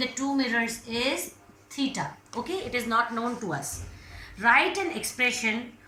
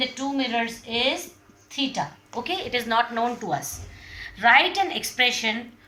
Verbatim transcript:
the two mirrors is theta. Okay, it is not known to us. Write an expression